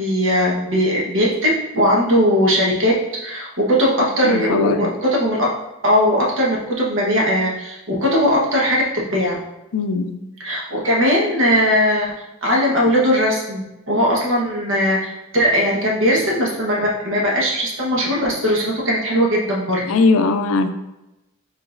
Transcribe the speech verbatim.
بي بي بيكتب وعنده شركات وكتب ما اكتر، شاء الله. وكتب من أك- اه واكتر من كتب مبيع، آه، وكتبه اكتر حاجة بتتباع. مم. وكمان آه، علم اولاده الرسم، وهو اصلا آه، ت- يعني كان بيرسم بس ما ما- ما بقاش رسام مشهور، بس رسوماته كانت حلوة جدا برضه. ايوه اه عارفة.